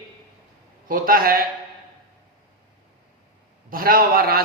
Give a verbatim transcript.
होता है भरा हुआ राज